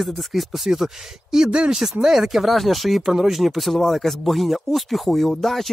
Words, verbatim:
їздити скрізь по світу. І дивлячись на неї, таке враження, що її при народженні поцілувала якась богиня успіху і удачі.